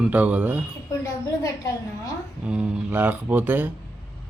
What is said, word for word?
ఉంటావు కదా, ఇప్పుడు డబ్బులు కట్టాలనా? లేకపోతే